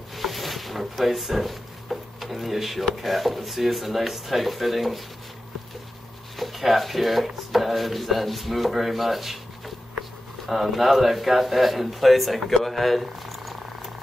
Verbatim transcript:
and replace it in the issue cap. You can see it's a nice tight fitting cap here, so none of these ends move very much. Um, now that I've got that in place, I can go ahead